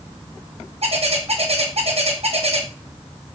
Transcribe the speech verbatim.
(no speech)